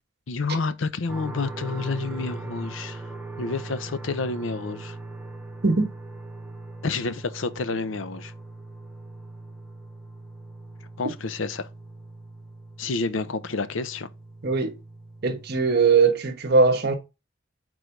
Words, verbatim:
Il y aura un attaqué à mon bateau, la lumière rouge. Je vais faire sauter la lumière rouge. Je vais faire sauter la lumière rouge. Je pense que c'est ça. Si j'ai bien compris la question. Oui. Et tu, euh, tu, tu vas changer.